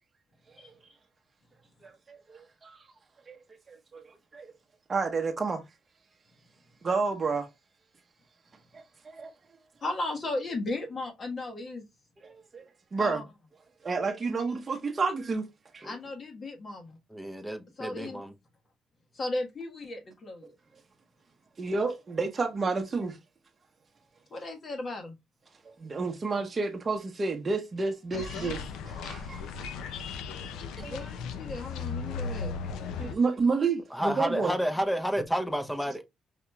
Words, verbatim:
All right, Daddy, come on. Go, bro. Hold on, so it Big Mom? Uh, no, it's bro. Uh, Act like you know who the fuck you talking to. I know this Big Mama. Yeah, that so that Big Mama. So that Pee Wee at the club. Yup, they talking about it too. What they said about him? Um, somebody shared the post and said this, this, this, this. Malik, how, how, that, how that how that how they talking about somebody?